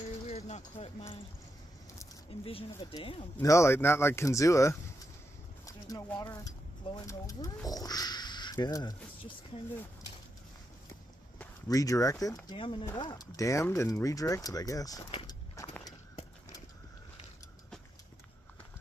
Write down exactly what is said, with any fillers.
Very weird, not quite my envision of a dam. No, like not like Kinzua. There's no water flowing over. Yeah. It's just kind of redirected. Damming it up. Dammed and redirected, I guess.